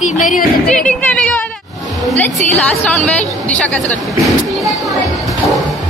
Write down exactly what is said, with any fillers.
मेरी वजह से चीटिंग करने के बाद लेट्स सी लास्ट राउंड में दिशा कैसे करती है।